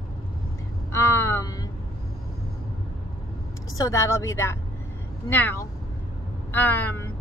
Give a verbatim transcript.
Um, so that'll be that. Now, um,